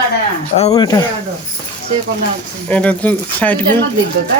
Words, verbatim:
এটা তো সাইড